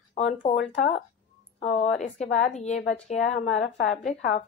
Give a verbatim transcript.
On fold था। और इसके बाद ये बच गया हमारा फैब्रिक हाफ